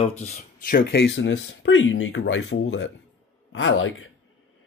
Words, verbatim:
Just showcasing this pretty unique rifle that I like.